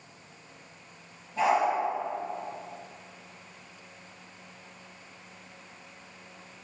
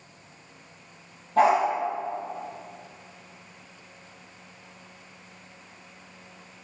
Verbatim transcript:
(no speech)